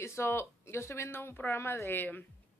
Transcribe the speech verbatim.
So, yo estoy viendo un programa de